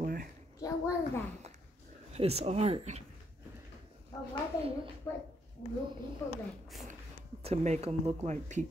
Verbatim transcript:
What was that? It's art. But why they look like real people then? To make them look like people.